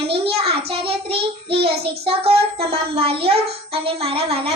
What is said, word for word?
માનનીય આચાર્યશ્રી, પ્રિય શિક્ષકો, તમામ વાલીઓ અને મારા વાલા